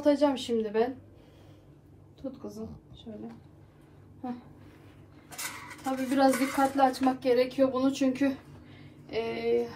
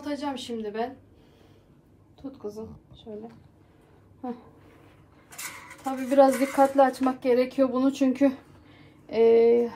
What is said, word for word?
Tutacağım şimdi ben. Tut kızım. Şöyle. Heh. Tabii biraz dikkatli açmak gerekiyor bunu çünkü e,